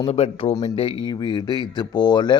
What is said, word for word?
മൂന്ന് ബെഡ്റൂമിൻ്റെ ഈ വീട് ഇതുപോലെ